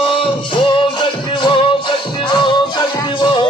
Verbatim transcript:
Om Shakti Om Shakti Om Shakti Om